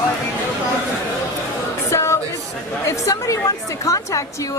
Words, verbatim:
So if, if somebody wants to contact you